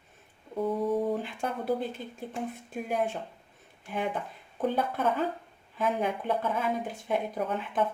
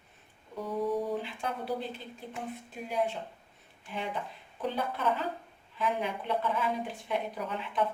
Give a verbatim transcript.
ونحتفظوا به كيكون في الثلاجه. هذا كل قرعه ها كل قرعه انا درت فيها ايترو غنحتفظ